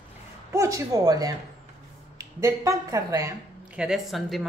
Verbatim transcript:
Poi ci vuole del pan carré, che adesso andremo